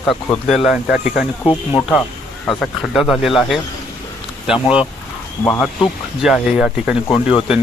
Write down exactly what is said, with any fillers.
आता खोदलेला आहे, त्या ठिकाणी खूप मोठा असा खड्डा झालेला आहे, त्यामुळं वाहतूक जी आहे या ठिकाणी कोंडी होते.